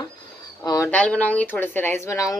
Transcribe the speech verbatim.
और दाल बनाऊंगी, थोड़े से राइस बनाऊंगी।